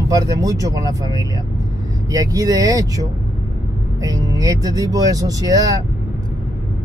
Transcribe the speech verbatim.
comparte mucho con la familia. Y aquí, de hecho, en este tipo de sociedad,